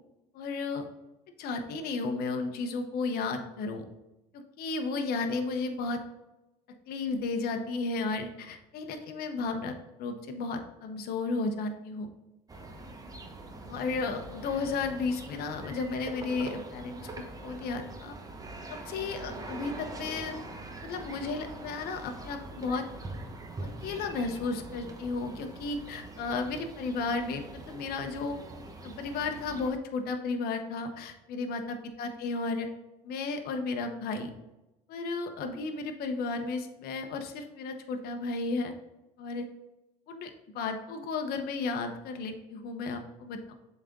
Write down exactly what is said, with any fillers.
और मैं चाहती नहीं हूँ मैं उन चीज़ों को याद करूँ, क्योंकि वो यादें मुझे बहुत तकलीफ़ दे जाती हैं और कहीं न कहीं मैं भावनात्मक रूप से बहुत कमज़ोर हो जाती हूँ। और दो हज़ार बीस में ना जब मैंने मेरे पेरेंट्स को खो दिया था, तब से अ, अभी तक मैं मतलब मुझे ल मैं ना अपने आप को बहुत अकेला महसूस करती हूँ, क्योंकि अ, मेरे परिवार में मतलब मेरा जो परिवार था बहुत छोटा परिवार था। मेरे माता-पिता थे और मैं और मेरा भाई। पर अभी मेरे परिवार में स मैं और सिर्फ़ मेरा छोटा भाई है। और उन बातों को अगर मैं याद कर लेती हूँ, मैं आपको बताऊँ